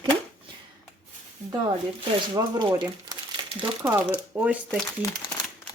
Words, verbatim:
Далі теж в Аврорі до кави ось такі